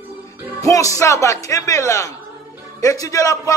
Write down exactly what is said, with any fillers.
Pour ça, va Kebela. Étudiez la parole.